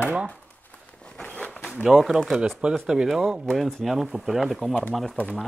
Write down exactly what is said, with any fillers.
Yo creo que después de este video voy a enseñar un tutorial de cómo armar estas manos.